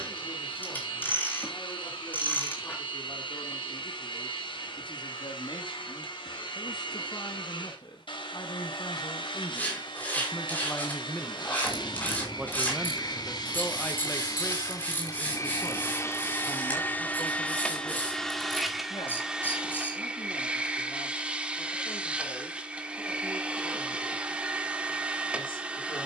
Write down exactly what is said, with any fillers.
which is a dead nation, I wish to find a method, either in France or India, of multiplying his millions. But remember that though I place great confidence in the soil, I'm not responsible for this. Well, looking at this device, the proposal is to appeal to the